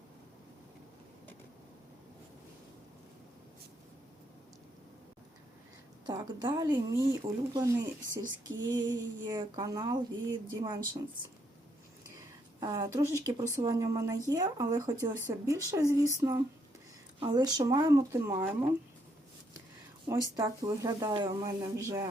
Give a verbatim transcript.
Так, далі мій улюблений сільський канал від Dimensions. Трошечки просування в мене є, але хотілося б більше, звісно. Але що маємо, те маємо. Ось так виглядає у мене вже